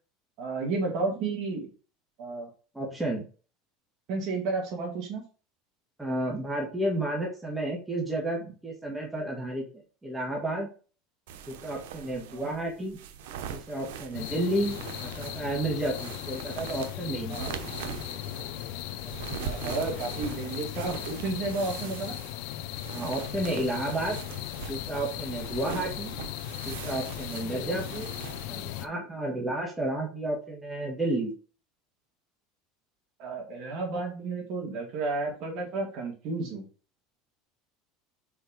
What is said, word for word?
अ, ये बताओ कि ऑप्शन। फिर से एक बार आप सवाल पूछना। अ, भारतीय मानक समय किस जगह के समय पर आधारित है? इलाहाबाद, दूसरा ऑप्शन है गुवाहाटी, तीसरा ऑप्शन है दिल्ली, और चौथा है मिर्जापुर। कोलकाता का ऑप्शन नहीं है। और काफी डेंजरस था। ऑप्शन से ऑप्शन बताना। हाँ, ऑप्शन है इलाहाबाद, दूसरा ऑप्शन है गुवाहाटी, तीसरा ऑप्शन है मिर्जापुर, और लास्ट और आखिरी ऑप्शन है दिल्ली। इलाहाबाद मेरे को लग रहा है, पर मैं थोड़ा कंफ्यूज हूँ।